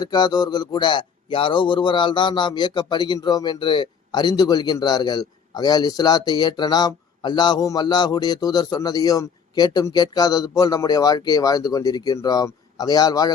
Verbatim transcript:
இருக்காதவர்கள் கூட யாரோ ஒருவரால் தான் நாம் இயக்கப்படுகின்றோம் என்று அறிந்து கொள்கின்றார்கள். ஆகையால் இஸ்லாத்தை ஏற்ற நாம் அல்லாஹும் அல்லாஹுடைய தூதர் சொன்னதையும் கேட்டும் கேட்காதது போல் நம்முடைய வாழ்க்கையை வாழ்ந்து கொண்டிருக்கின்றோம். ஆகையால் வாழ